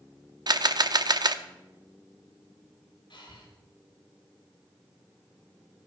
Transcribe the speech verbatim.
(no speech)